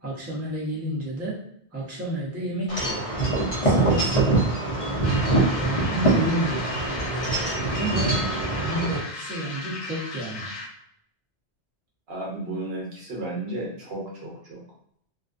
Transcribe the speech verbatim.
Akşam eve gelince de akşam evde yemek yiyorum. Etkisi bence çok yani. Abi bunun etkisi bence çok çok çok.